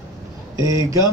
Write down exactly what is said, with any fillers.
גם